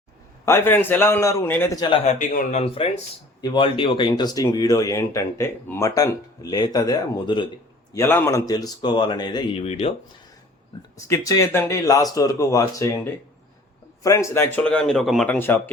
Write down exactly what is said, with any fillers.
Hi friends, ఎలా ఉన్నారు? నేనైతే చాలా హ్యాపీగా ఉన్నాను ఫ్రెండ్స్. ఇవాల్టి ఒక ఇంట్రెస్టింగ్ వీడియో ఏంటంటే మటన్ లేతదే ముదురుది ఎలా మనం తెలుసుకోవాలనేదే ఈ వీడియో. స్కిప్ చేయొద్దండి, లాస్ట్ వరకు వాచ్ చేయండి ఫ్రెండ్స్. యాక్చువల్గా మీరు ఒక మటన్ షాప్కి